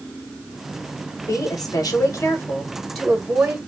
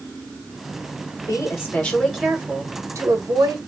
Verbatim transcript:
Be especially careful to avoid